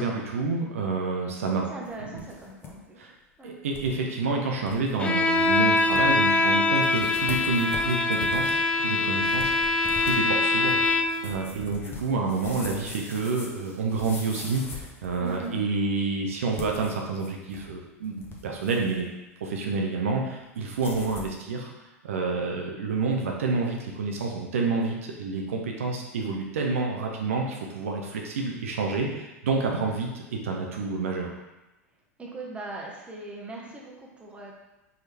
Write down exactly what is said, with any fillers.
rien du tout, heu, ça Ça, c'est m'a intéressant ça comme point de vue. Ouais. Et et effectivement et quand je suis arrivé dans le monde du travail, je me suis rendu compte que tout dépendait plus de compétences, tout des connaissances, tout des portes s'ouvrent, heu et donc du coup, à un moment, la vie fait que, heu, on grandit aussi, heu Mmh. et si on veut atteindre certains objectifs, heu, mmh, personnels, mais professionnels également, il faut à un moment investir. Heu, le monde va tellement vite, les connaissances vont tellement vite, les compétences évoluent tellement rapidement qu'il faut pouvoir être flexible et changer, donc apprendre vite est un atout majeur. Écoute, bah, c'est merci beaucoup pour, heu